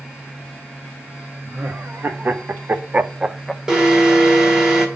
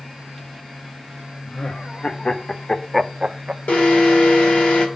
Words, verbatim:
(no speech)